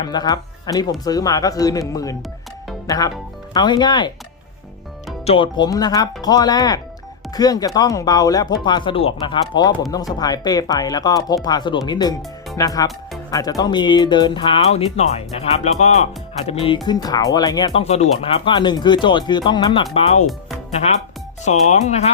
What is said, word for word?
นะครับอันนี้ผมซื้อมาก็คือ หนึ่งหมื่น นะครับเอาง่ายๆโจทย์ผมนะครับข้อแรกเครื่องจะต้องเบาและพกพาสะดวกนะครับเพราะว่าผมต้องสะพายเป้ไปแล้วก็พกพาสะดวกนิดนึงนะครับอาจจะต้องมีเดินเท้านิดหน่อยนะครับแล้วก็อาจจะมีขึ้นเขาอะไรเงี้ยต้องสะดวกนะครับก็อันหนึ่งคือโจทย์คือต้องน้ำหนักเบานะครับสองนะครับ